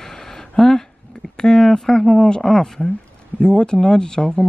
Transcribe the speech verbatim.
Huh? Ik uh, vraag me wel eens af, hè. Je hoort er nooit iets over.